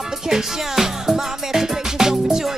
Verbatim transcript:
application. My emancipation don't for joy.